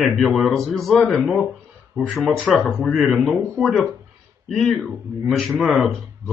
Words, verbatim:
Белые развязали, но, в общем, от шахов уверенно уходят и начинают